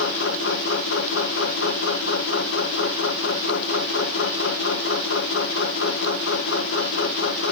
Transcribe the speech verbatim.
(no speech)